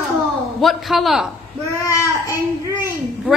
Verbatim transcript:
What color? Brown and green. Brown